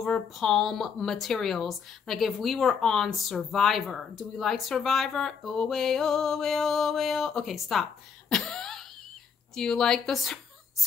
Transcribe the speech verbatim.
over Palm Materials. Like if we were on Survivor. Do we like Survivor? Oh, wait, oh, wait, oh, wait, oh. Okay, stop. Do you like the